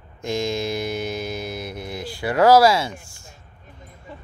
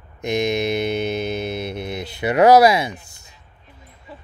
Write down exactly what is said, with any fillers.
és Ravens!